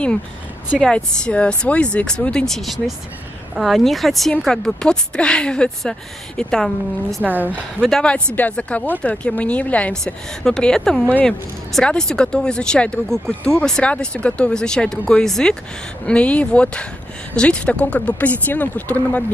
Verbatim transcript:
Им терять свой язык, свою идентичность, не хотим как бы подстраиваться и там, не знаю, выдавать себя за кого-то, кем мы не являемся. Но при этом мы с радостью готовы изучать другую культуру, с радостью готовы изучать другой язык и вот жить в таком как бы позитивном культурном обмене.